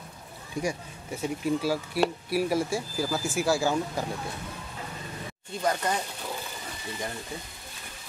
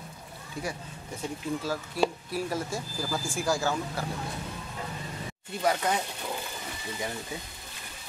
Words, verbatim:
ठीक है। जैसे भी क्लीन कलर क्लीन कर लेते हैं, फिर अपना तीसरी का ग्राउंड कर लेते हैं। तीसरी बार का है तो ध्यान देते हैं।